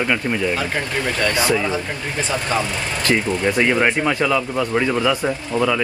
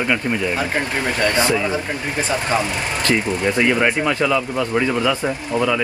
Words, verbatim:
हर country में जाएगा, हर country में जाएगा, सही हर कंट्री के साथ काम है। ठीक हो गया। सही, ये वैरायटी माशाल्लाह आपके पास बड़ी ज़बरदस्त है ओवरऑल।